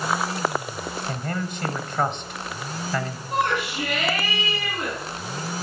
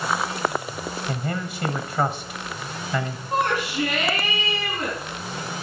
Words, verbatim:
In him she would trust, and in For shame!